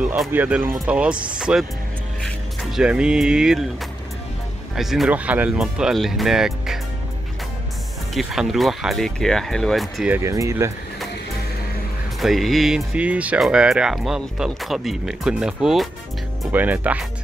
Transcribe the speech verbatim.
الأبيض المتوسط جميل. عايزين نروح على المنطقة اللي هناك. كيف حنروح عليك يا حلوة انت يا جميلة؟ تايهين في شوارع مالطا القديمة. كنا فوق وبقينا تحت.